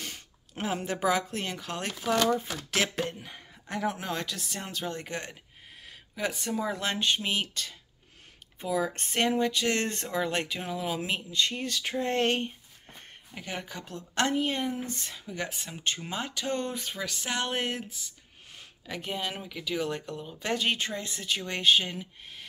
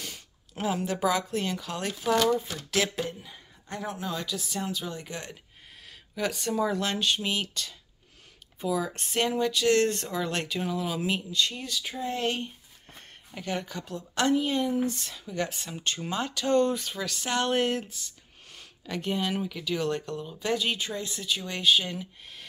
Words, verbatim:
um, the broccoli and cauliflower for dipping. I don't know, it just sounds really good. We got some more lunch meat for sandwiches or like doing a little meat and cheese tray. I got a couple of onions. We got some tomatoes for salads. Again, we could do like a little veggie tray situation.